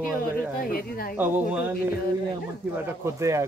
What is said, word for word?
अब उहाँले यहाँ माथिबाट खोज्दै आएको